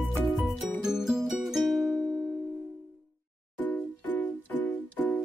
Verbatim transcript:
(no speech)